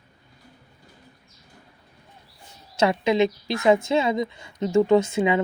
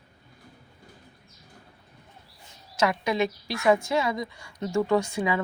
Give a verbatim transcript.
চারটে leg piece আছে আর দুটো সিনার